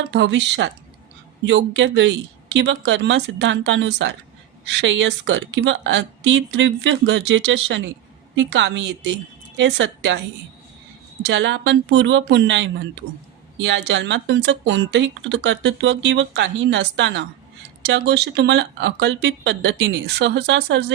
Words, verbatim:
भविष्यात योग्य वेळी किंवा कर्मसिद्धांतानुसार श्रेयस्कर किंवा अतितीव्र गरजेच्या क्षणी ती कामी येते हे सत्य आहे, ज्याला आपण पूर्व पुण्याई म्हणतो. या जन्मात तुमचं कोणतंही कर्तृत्व किंवा काही नसताना ज्या गोष्टी तुम्हाला अकल्पित पद्धतीने सहजासहजी